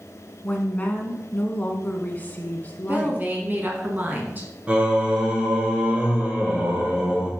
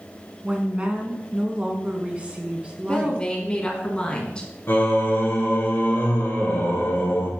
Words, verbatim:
When man no longer receives life. Belvane made up her mind. Oh.